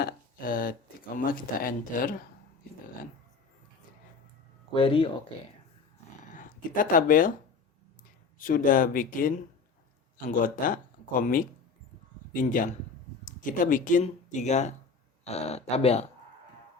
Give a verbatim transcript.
uh, koma kita enter gitu kan. Query oke. Okay. Nah, kita tabel sudah bikin anggota komik pinjam. Kita bikin tiga uh, tabel.